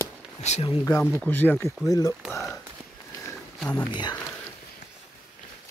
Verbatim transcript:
E se ha un gambo così anche quello, mamma mia.